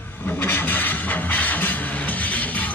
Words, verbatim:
(no speech)